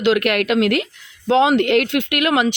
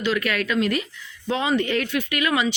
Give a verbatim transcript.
దొరికే ఐటమ్ ఇది బాగుంది. ఎయిట్ ఫిఫ్టీలో మంచి